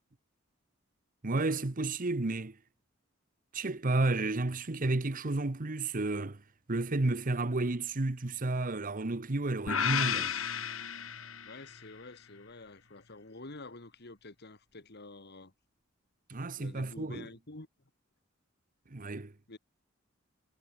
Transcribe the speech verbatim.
Ouais, c'est possible, mais je sais pas, j'ai j'ai l'impression qu'il y avait quelque chose en plus. Euh, le fait de me faire aboyer dessus, tout ça, euh, la Renault Clio, elle aurait du monde. Ouais, c'est vrai, c'est vrai. Il faut la faire ronronner, la Renault Clio, peut-être. Hein. Faut peut-être la, Ah, c'est la pas faux. débourrer un coup. Ouais.